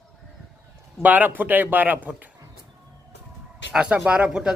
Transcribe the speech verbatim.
बारा फूट आहे, बारा फूट असा बारा फुटा